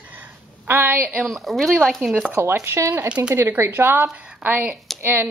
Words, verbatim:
I am really liking this collection. I think they did a great job. I and